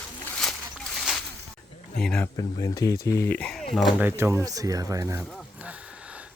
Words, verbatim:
นี่นะครับเป็นพื้นที่ที่น้องได้จมเสียไปนะครับ